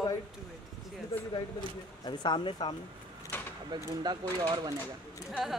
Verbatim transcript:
Guide अभी सामने सामने। अबे गुंडा कोई और बनेगा।